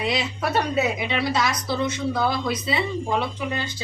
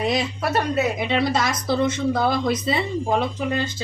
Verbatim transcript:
এ প্রথম দে এটার মধ্যে আস্ত রসুন দেওয়া হয়েছে, বলক চলে আসছে।